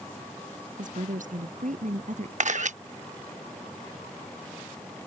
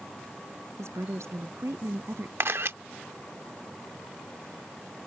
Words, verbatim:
His brothers had a great many other